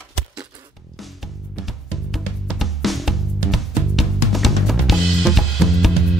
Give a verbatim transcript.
(no speech)